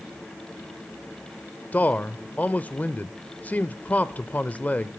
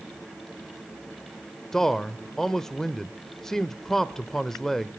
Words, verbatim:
Dar, almost winded, seemed propped upon his leg,